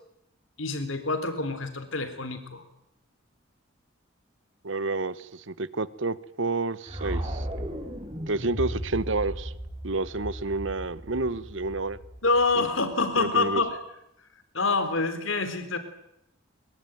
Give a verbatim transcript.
y sesenta y cuatro como gestor telefónico. A ver, veamos, sesenta y cuatro por seis. trescientos ochenta varos. Lo hacemos en una... menos de una hora. ¡No! No, pues es que sí te...